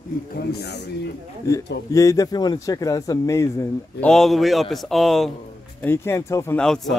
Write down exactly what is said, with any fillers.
You can see the top. Yeah, you definitely want to check it out. It's amazing. Yeah. All the way up, it's all, and you can't tell from the outside.